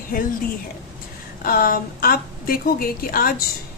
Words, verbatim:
Healthy है। आप देखोगे कि आज